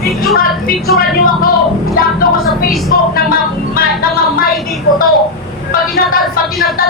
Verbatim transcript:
Picturean, picturean niyo ako. I-upload ko sa Facebook ng mamay di po to. Pag tinatag, pag tinatag